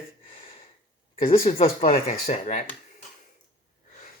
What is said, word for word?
because this is just like I said, right?